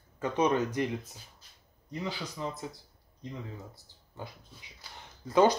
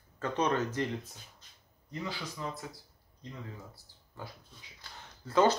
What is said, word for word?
которое делится и на шестнадцать, и на двенадцать в нашем случае. Для того, чтобы